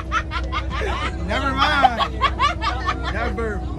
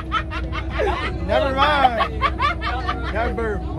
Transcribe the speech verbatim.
Never mind. Never mind.